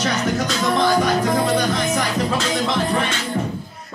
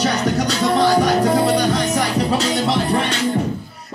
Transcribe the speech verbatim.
Chance to come into my life, to come in the hindsight, to come in my brain.